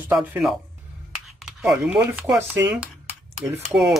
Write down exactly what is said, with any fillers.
Resultado final. Olha, o molho ficou assim. Ele ficou